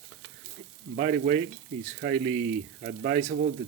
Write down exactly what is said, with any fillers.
By the way, it's highly advisable to